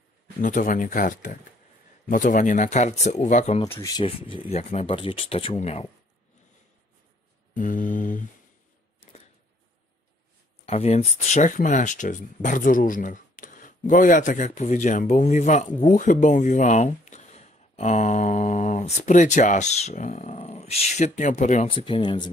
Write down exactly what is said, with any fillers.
notowanie kartek. Notowanie na kartce uwag, on oczywiście jak najbardziej czytać umiał. Hmm. A więc trzech mężczyzn, bardzo różnych. Goya, tak jak powiedziałem, bon vivant, głuchy bon vivant, spryciarz, świetnie operujący pieniędzmi.